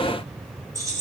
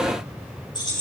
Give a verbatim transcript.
(no speech)